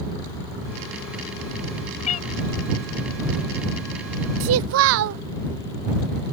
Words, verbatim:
She fell.